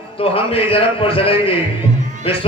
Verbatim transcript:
तो हम भी जन्म पर चलेंगे।